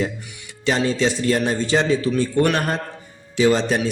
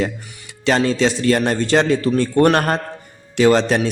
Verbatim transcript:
त्याने त्या स्त्रियांना विचारले, तुम्ही कोण आहात? तेव्हा त्यांनी